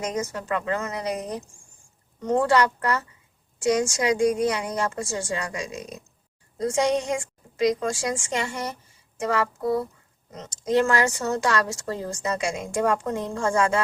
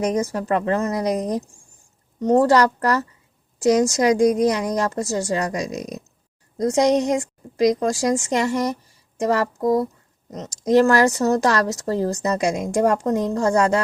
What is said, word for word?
देगी, उसमें प्रॉब्लम होने लगेगी, मूड आपका चेंज कर देगी, यानी कि आपको चिड़चिड़ा कर देगी। दूसरा ये है प्रिकॉशंस क्या हैं, जब आपको ये मर्ज हो तो आप इसको यूज़ ना करें। जब आपको नींद बहुत ज़्यादा